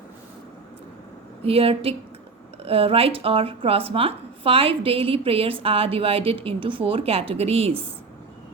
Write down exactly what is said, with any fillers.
Here tick uh, right or cross mark. Five daily prayers are divided into four categories.